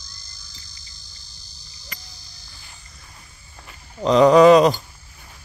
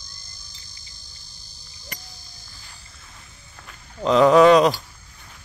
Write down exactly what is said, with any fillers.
Oh.